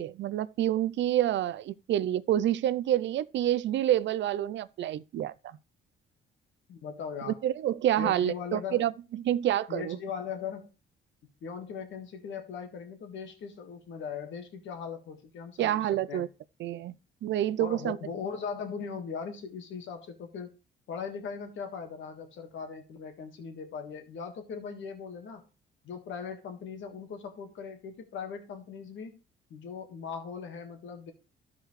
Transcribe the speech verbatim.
मतलब पीयून की अ, इसके लिए पोजीशन के लिए पीएचडी लेवल वालों ने अप्लाई किया था। बताओ यार, सोच रहे हो क्या हाल पीएचडी है, वाले तो अगर फिर अब मैं क्या करूं। पीएचडी वाले अगर पियोन की वैकेंसी के लिए अप्लाई करेंगे तो देश किस उसमें जाएगा, देश की क्या हालत हो चुकी है हम क्या समझ हालत सकते हो हैं। सकती है, वही तो और कुछ वो, समझ। वो और ज्यादा बुरी होगी यार इस इस हिसाब से तो फिर पढ़ाई लिखाई का क्या फायदा रहा जब सरकार इतनी वैकेंसी नहीं दे पा रही है। या तो फिर भाई ये बोले ना, जो प्राइवेट कंपनीज है उनको सपोर्ट करें, क्योंकि प्राइवेट कंपनीज भी जो माहौल है मतलब